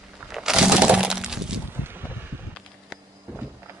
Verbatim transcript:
(no speech)